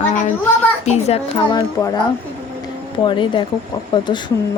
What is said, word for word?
আর pizza খাওয়ার পরা পরে দেখো কত সুন্দর